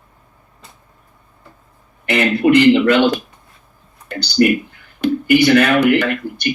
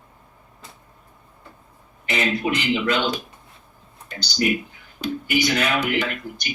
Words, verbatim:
and put in the relevant Smith. He's an hourly,